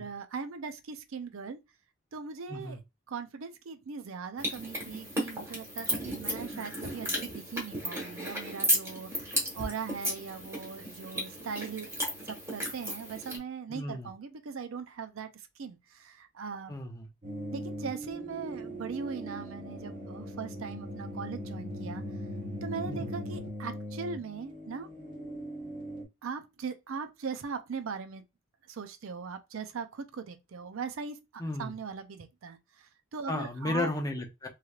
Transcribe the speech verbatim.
I am a dusky skinned girl, तो मुझे हुँ, हुँ। Confidence की इतनी ज़्यादा कमी थी कि मुझे लगता था कि मैं शायद कभी अच्छी दिख ही नहीं पाऊँगी, और मेरा जो ऑरा है या वो जो स्टाइल सब करते हैं वैसा मैं नहीं कर हुँ, पाऊँगी, because I don't have that skin. अ, हुँ, हुँ, लेकिन जैसे मैं बड़ी हुई ना, मैंने जब फर्स्ट टाइम अपना कॉलेज जॉइन किया, तो मैंने देखा कि एक्चुअल में ना, आप ज आप जैसा अपने बारे में सोचते हो, आप जैसा खुद को देखते हो, वैसा ही स अ, हुँ। सामने वाला भी देखता है। तो अगर हाँ, मिरर आप होने लगता है।